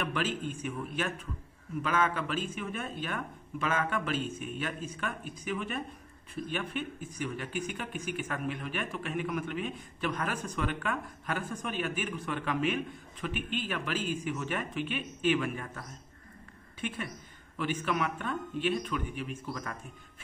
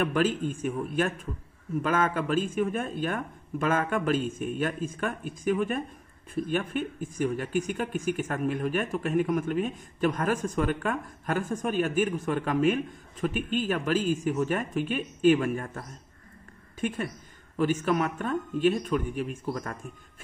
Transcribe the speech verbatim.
बड़ी ई से हो, या बड़ा का बड़ी से हो जाए, या बड़ा का बड़ी से, या इसका इससे हो जाए, या फिर इससे हो जाए, किसी का किसी के साथ मेल हो जाए। तो कहने का मतलब ये है जब हरस स्वर का हरस स्वर या दीर्घ स्वर का मेल छोटी ई या बड़ी ई से हो जाए तो ये ए बन जाता है। ठीक है, और इसका मात्रा ये है, छोड़ दीजिए अभी इसको बताते हैं।